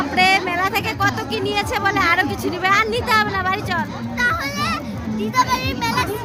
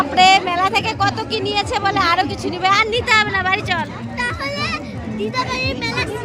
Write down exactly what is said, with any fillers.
আপনি মেলা থেকে কত কি নিয়েছে বলে আরো কিছু নিবে আর নিতে হবে না বাড়ি চল তাহলে দিদাবাড়ি মেলা